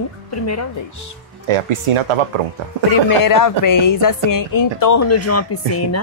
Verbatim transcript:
Primeira vez. É, a piscina estava pronta. Primeira vez, assim, em torno de uma piscina.